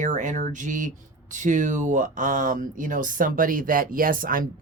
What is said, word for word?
energy to, um, you know, somebody that, yes, I'm